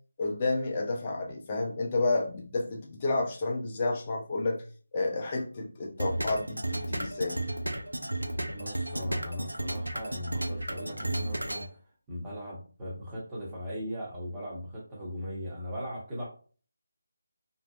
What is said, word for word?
قدامي ادافع عليه. فاهم انت بقى بتدف- بت- بتلعب شطرنج ازاي عشان اعرف اقول لك آه، حته التوقعات دي بتيجي ازاي؟ بص، هو انا الصراحه يعني ما اقدرش اقول لك ان انا مثلا بلعب بخطه دفاعيه او بلعب بخطه هجوميه. انا بلعب كده